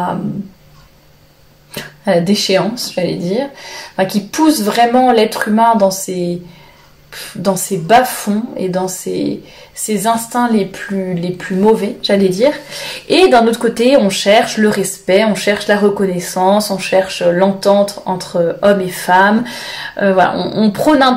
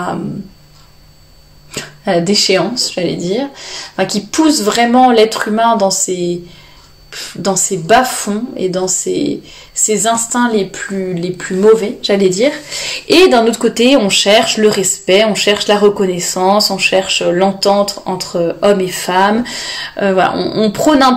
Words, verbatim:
à, à la déchéance, j'allais dire, enfin, qui pousse vraiment l'être humain dans ses, dans ses bas-fonds et dans ses, ses instincts les plus, les plus mauvais, j'allais dire. Et d'un autre côté, on cherche le respect, on cherche la reconnaissance, on cherche l'entente entre hommes et femmes. Euh, voilà, on, on prône un